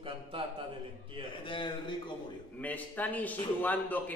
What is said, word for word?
Cantata del entierro. Del rico murió. ¿Me están insinuando que